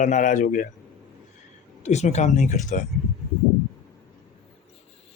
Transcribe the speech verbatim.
नाराज़ हो गया तो इसमें काम नहीं करता है।